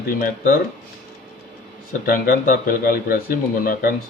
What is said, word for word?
sentimeter, sedangkan tabel kalibrasi menggunakan